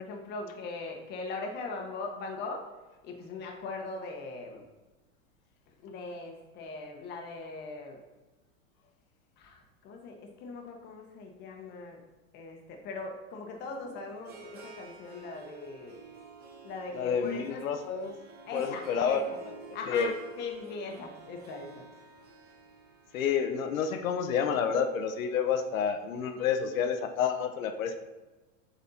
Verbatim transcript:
Por ejemplo, que, que La Oreja de Van Gogh, Van Gogh, y pues me acuerdo de, de este, la de, ¿cómo se, es que no me acuerdo cómo se llama, este, pero como que todos nos sabemos esa canción, la de, la de, la de Mil Rosas, por eso esperaba. Ajá, sí, sí, sí, esa, esa, esa. Sí, no, no sé cómo se llama la verdad, pero sí, luego hasta unas redes sociales a cada rato le aparece.